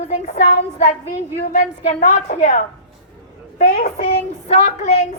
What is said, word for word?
Using sounds that we humans cannot hear. Pacing, circling,